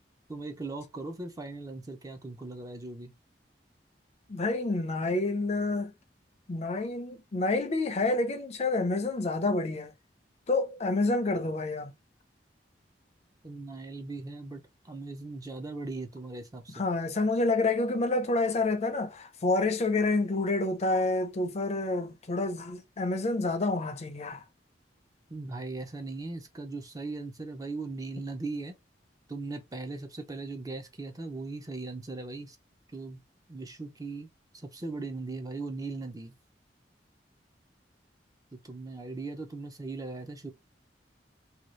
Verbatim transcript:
तुम एक लॉक करो फिर, फाइनल आंसर क्या तुमको लग रहा है जो भी। भाई नाइल। नाइन। नाइल भी है लेकिन शायद अमेजन ज्यादा बड़ी है। तो अमेजन कर दो भाई आप। तो नाइल भी है बट अमेजन ज्यादा बड़ी है तुम्हारे हिसाब से? हाँ ऐसा मुझे लग रहा है क्योंकि मतलब थोड़ा ऐसा रहता है ना, फॉरेस्ट वगैरह इंक्लूडेड होता है तो फिर थोड़ा अमेजन ज्यादा होना चाहिए। भाई ऐसा नहीं है, इसका जो सही आंसर है भाई वो नील नदी है। तुमने पहले सबसे पहले जो गैस किया था वो ही सही आंसर है भाई। जो विश्व की सबसे बड़ी नदी है भाई वो नील नदी है। तो तुमने आइडिया तो तुमने सही लगाया था शुभ।